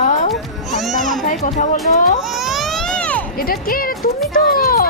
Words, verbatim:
ঠান্ডা মাথায় কথা বলো। এটা কে? তুমি তো।